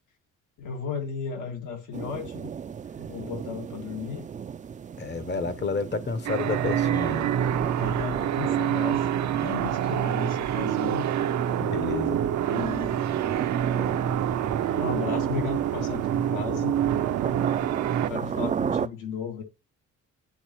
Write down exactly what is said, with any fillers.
Eu vou ali ajudar a filhote, vou botar ela pra dormir. É, vai lá que ela deve estar cansada da festinha. Ah, cansaço. Isso mesmo. Beleza. Um abraço, obrigado por passar aqui em casa. Vai falar contigo de novo.